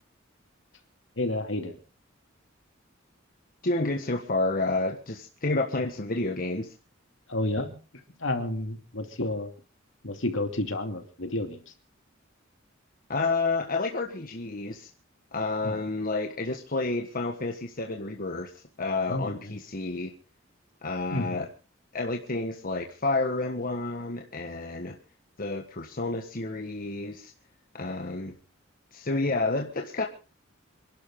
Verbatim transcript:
Hey there, how you doing? Doing good so far. Uh, just thinking about playing some video games. Oh yeah. Um, what's your what's your go-to genre for video games? Uh, I like R P Gs. Mm. Um, like I just played Final Fantasy seven Rebirth uh, on Oh, P C. Uh, mm. I like things like Fire Emblem and the Persona series. Um, so yeah, that, that's kind